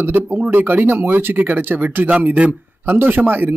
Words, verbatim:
வந்துட்டு உங்களுடைய கடின முயற்சிக்கு கிடைச்ச வெற்றி தான் இது. சந்தோஷமா இருங்க.